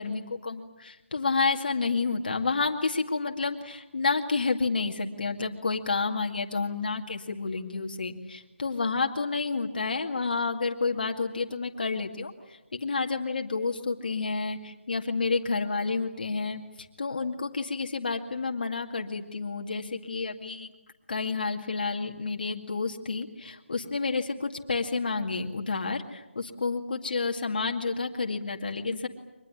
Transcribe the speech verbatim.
Mummy को कहूँ, तो वहाँ ऐसा नहीं होता। वहाँ हम किसी को मतलब ना कह भी नहीं सकते, मतलब कोई काम आ गया तो हम ना कैसे बोलेंगे उसे, तो वहाँ तो नहीं होता है। वहाँ अगर कोई बात होती है तो मैं कर लेती हूँ। लेकिन हाँ, जब मेरे दोस्त होते हैं या फिर मेरे घर वाले होते हैं, तो उनको किसी-किसी बात पे मैं मना कर देती हूँ। जैसे कि अभी का ही हाल फिलहाल मेरी एक दोस्त थी, उसने मेरे से कुछ पैसे माँगे उधार, उसको कुछ सामान जो था खरीदना था, लेकिन सर